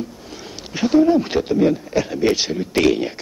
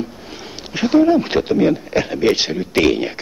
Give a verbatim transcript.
És hát nem mutattam ilyen elemi egyszerű tények.